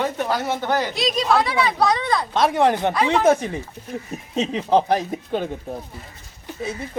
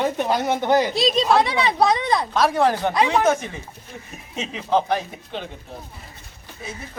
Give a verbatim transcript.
ওই তো বানি বানতে হয় কি কি বানি বান বানি বান আর কি বানি বান তুই তো ছিলি বাবা এই দিক করে করতে আসছিস এই দিক